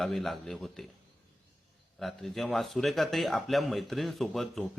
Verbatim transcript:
लागले होते. रात्री जेव्हा सुरेखाताई आपल्या मैत्रिणीसोबत झोपल्या